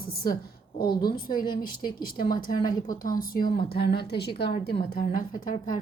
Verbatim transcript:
olduğunu söylemiştik. İşte maternal hipotansiyon, maternal taşikardi, maternal fetal